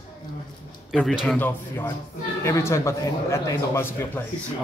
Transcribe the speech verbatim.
Every turn of your every turn, but in, at the end of most of your plays.